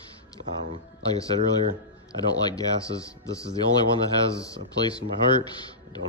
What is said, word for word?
Um, like I said earlier, I don't like gases. This is the only one that has a place in my heart. I don't